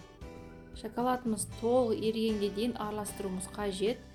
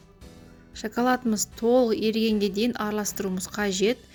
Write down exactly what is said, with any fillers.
Шоколадымыз толық ерігенге дейін араластыруымыз қажет.